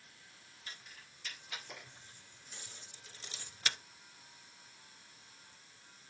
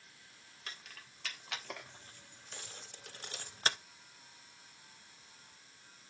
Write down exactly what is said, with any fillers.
(no speech)